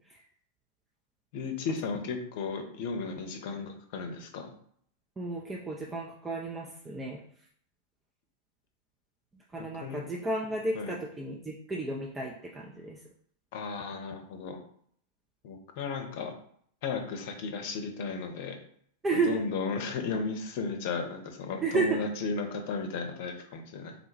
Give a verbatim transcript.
で、ちいさんは結構読むのに時間がかかるんですか？もう結構時間かかりますね。だからなんか僕も、時間ができたはい。時にじっくり読みたいって感じです。ああ、なるほど。僕はなんか、早く先が知りたいので、どんどん読み進めちゃう、なんかその友達の方みたいなタイプかもしれない。